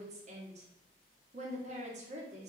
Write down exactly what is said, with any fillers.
And when the parents heard this,